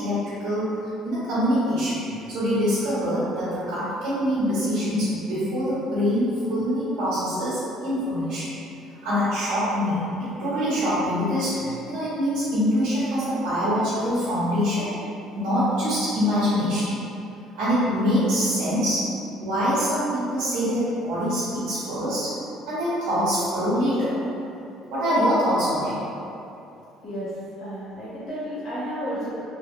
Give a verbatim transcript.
electrical you know, communication. So we discovered that the gut can make decisions before the brain fully processes information. And that shocked me. It totally shocked me because you know it means intuition has a biological foundation, not just imagination. And it makes sense why some people say their body speaks first and their thoughts follow later. What are your thoughts on it? Yes, and like that, I have also